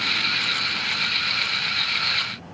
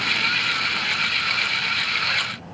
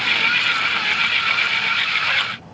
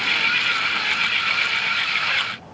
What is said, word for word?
(no speech)